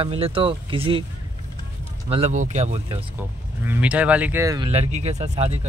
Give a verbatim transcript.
मिले तो किसी मतलब वो क्या बोलते हैं उसको, मिठाई वाली के लड़की के साथ शादी कर